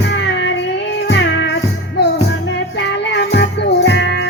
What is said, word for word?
(no speech)